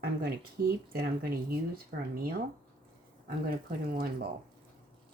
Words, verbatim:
I'm going to keep that I'm going to use for a meal, I'm going to put in one bowl.